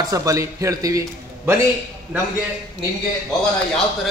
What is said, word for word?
ಬಲಿ ಹೇಳ್ತೀವಿ. ಬಲಿ ನಮಗೆ ನಿಮಗೆ ವ್ಯವಹಾರ ಯಾವ ಥರ